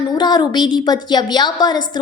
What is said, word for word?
ನೂರಾರು ಬೀದಿ ಬದಿಯ ವ್ಯಾಪಾರಸ್ಥರು